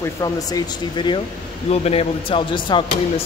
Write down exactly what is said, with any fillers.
From this H D video, you will have been able to tell just how clean this